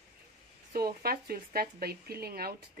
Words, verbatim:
So first we'll start by peeling out